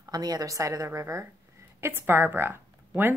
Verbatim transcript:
on the other side of the river. It's Barbara. When